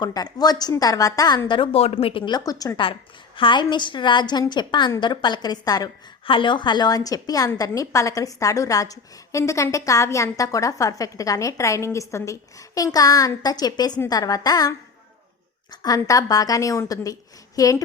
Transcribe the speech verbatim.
చెప్పుకుంటాడు. వచ్చిన తర్వాత అందరూ బోర్డు మీటింగ్లో కూర్చుంటారు. హాయ్ మిస్టర్ రాజ్ అని చెప్పి అందరూ పలకరిస్తారు. హలో హలో అని చెప్పి అందరినీ పలకరిస్తాడు రాజు. ఎందుకంటే కావ్య అంతా కూడా పర్ఫెక్ట్గానే ట్రైనింగ్ ఇస్తుంది. ఇంకా అంతా చెప్పేసిన తర్వాత అంతా బాగానే ఉంటుంది. ఏంటి